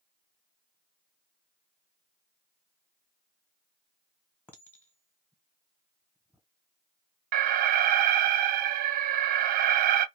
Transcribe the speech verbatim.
(no speech)